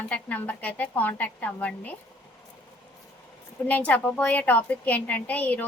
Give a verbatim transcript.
Contact నెంబర్కి అయితే contact అవ్వండి. ఇప్పుడు నేను చెప్పబోయే టాపిక్ ఏంటంటే ఈరోజు